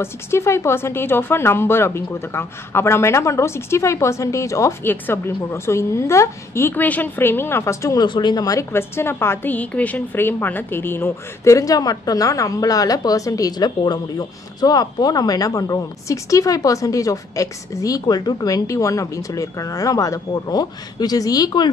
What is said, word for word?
sixty-five percentage of a number அப்படினு கொடுத்திருக்காங்க. அப்ப நம்ம என்ன பண்றோம் sixty-five percentage of x அப்படினு போடுறோம். சோ இந்த ஈக்குவேஷன் ஃப்ரேமிங் நான் ஃபர்ஸ்ட் உங்களுக்கு சொல்லி இந்த மாதிரி क्वेश्चனை பார்த்து ஈக்குவேஷன் ஃப்ரேம் பண்ண தெரியணும். தெரிஞ்சா மட்டும் தான் நம்மளால percentageல போட முடியும். சோ அப்போ நம்ம என்ன பண்றோம் sixty-five percentage of x is equal to twenty-one அப்படினு சொல்லி இருக்கறனால நம்ம அத போடுறோம் which is equal